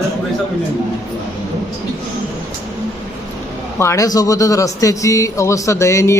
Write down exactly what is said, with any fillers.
पाण्यासोबतच रस्त्याची अवस्था दयनीय